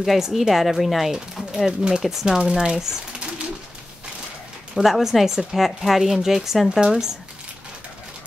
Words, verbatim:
you guys eat at every night. It'd make it smell nice. Well, that was nice of Pat, Patty and Jake sent those.